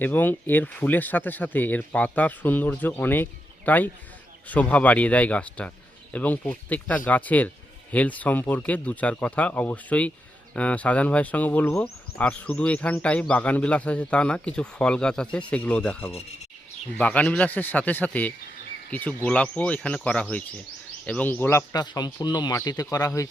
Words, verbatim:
এবং এর ফুলের সাথে সাথে এর পাতার সৌন্দর্য অনেকটাই শোভা বাড়িয়ে দেয় গাছটার। এবং প্রত্যেকটা গাছের হেলথ সম্পর্কে দু চার কথা অবশ্যই শাহজাহান ভাইয়ের সঙ্গে বলবো। আর শুধু এখানটায় বাগান বিলাস আছে তা না, কিছু ফল গাছ আছে সেগুলোও দেখাবো। বাগান বিলাসের সাথে সাথে কিছু গোলাপও এখানে করা হয়েছে এবং গোলাপটা সম্পূর্ণ মাটিতে করা হয়েছে।